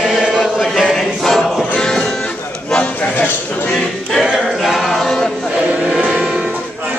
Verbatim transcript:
Give us the game so what the heck do we care now?